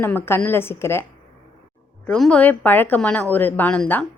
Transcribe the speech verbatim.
நம்ம கண்ணில் சிக்கிற ரொம்பவே பழக்கமான ஒரு பானம் தான்